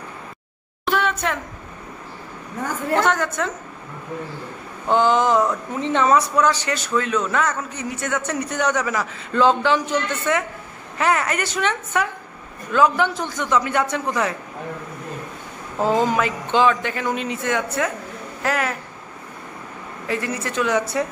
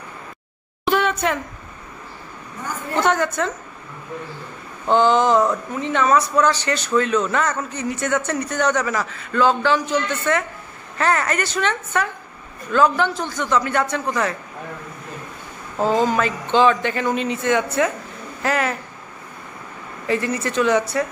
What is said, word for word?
কোথায় যাচ্ছেন কোথায় যাচ্ছেন ও উনি নামাজ পড়া শেষ হইল না এখন কি নিচে যাচ্ছেন নিচে যাওয়া যাবে না লকডাউন চলতেছে হ্যাঁ এই যে শুনেন স্যার লকডাউন চলছে তো আপনি যাচ্ছেন কোথায় ও মাই গড দেখেন উনি নিচে যাচ্ছে হ্যাঁ এই যে নিচে চলে যাচ্ছে